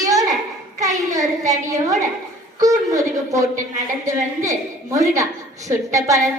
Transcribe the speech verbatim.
கையில ஒரு தடியோட கூன் முதுகு போட்டு நடந்து வந்து, முருகா சுட்ட பழம்